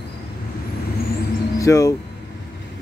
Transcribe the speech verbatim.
So